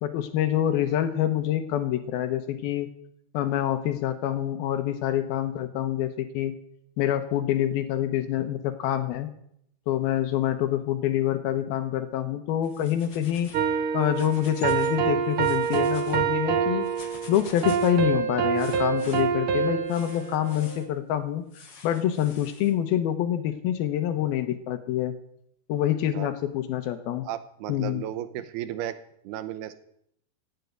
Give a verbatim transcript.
But उसमें जो result है मुझे कम दिख रहा है। जैसे कि अ, मैं ऑफिस जाता हूँ और भी सारे काम करता हूँ, जैसे कि मेरा फूड डिलीवरी का भी बिजनेस मतलब काम है। तो मैं जोमेटो पे फूड डिलीवर का भी काम करता हूँ। तो कहीं ना कहीं अ, जो मुझे चैलेंजेस देखने को मिलती है ना, वो ये है कि लोग सेटिस्फाई नहीं हो पा रहे हैं यार काम को लेकर के। मैं इतना मतलब काम मन से करता हूँ, बट जो संतुष्टि मुझे लोगों में दिखनी चाहिए ना, वो नहीं दिख पाती है। तो वही चीज़ मैं हाँ, आपसे पूछना चाहता हूँ। आप मतलब हम्म। लोगों के फीडबैक ना मिलने से